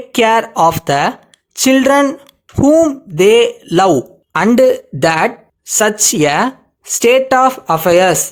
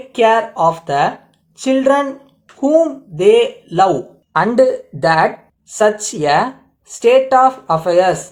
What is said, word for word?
care of the children whom they love, and that such a state of affairs